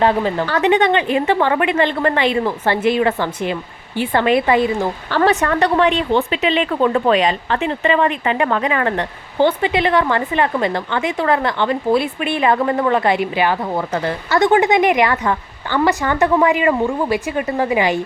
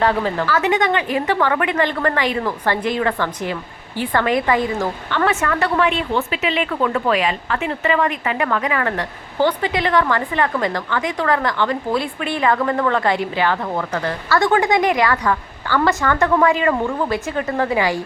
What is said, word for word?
ഉണ്ടാകുമെന്നും അതിന് തങ്ങൾ എന്ത് മറുപടി നൽകുമെന്നായിരുന്നു സഞ്ജയുടെ സംശയം. ഈ സമയത്തായിരുന്നു അമ്മ ശാന്തകുമാരിയെ ഹോസ്പിറ്റലിലേക്ക് കൊണ്ടുപോയാൽ അതിനുത്തരവാദി തന്റെ മകനാണെന്ന് ഹോസ്പിറ്റലുകാർ മനസ്സിലാക്കുമെന്നും അതേ തുടർന്ന് അവൻ പോലീസ് പിടിയിലാകുമെന്നുമുള്ള കാര്യം രാധ ഓർത്തത്. അതുകൊണ്ട് തന്നെ രാധ അമ്മ ശാന്തകുമാരിയുടെ മുറിവ് വെച്ച് കെട്ടുന്നതിനായി